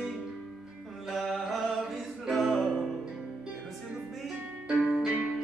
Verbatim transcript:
Love is love.